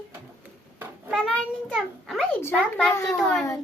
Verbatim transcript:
Ben oynayacağım. Ama hiç ben markette oynayacağım.